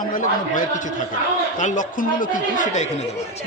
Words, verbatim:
কামড়ালে কোনো ভয়ের কিছু থাকে না। তার লক্ষণগুলো কী কী সেটা এখানে দেওয়া আছে।